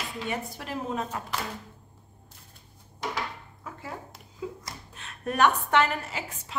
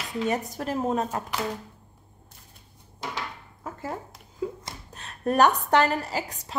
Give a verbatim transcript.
Und jetzt für den Monat April. Okay. Lass deinen Ex-Partner